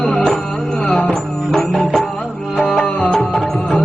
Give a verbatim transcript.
(no speech)